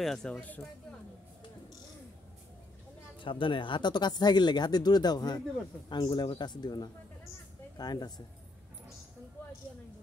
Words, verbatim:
আছে অবশ্য সাবধানে হাতটা তো কাছে সাইকেল লাগে হাতে দূরে দাও হ্যাঁ আঙ্গুল আবার কাছে দিও না কারেন্ট আছে